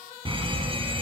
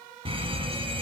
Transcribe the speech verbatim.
(no speech)